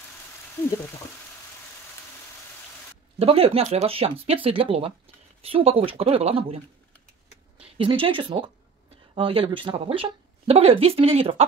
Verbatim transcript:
Где-то вот так. Добавляю к мясу и овощам специи для плова. Всю упаковочку, которая была в наборе. Измельчаю чеснок. Я люблю чеснока побольше. Добавляю двести миллилитров